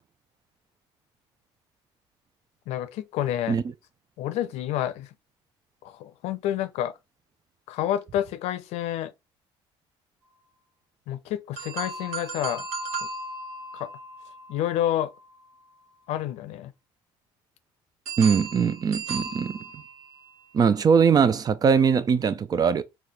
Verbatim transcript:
なんか結構ね、ね。俺たち今、ほほんとになんか、変わった世界線もう結構世界線がさ、ちょっと、か色々あるんだよね。うんうんうんうんうん。まあ、ちょうど今、なんか境目みたいなところある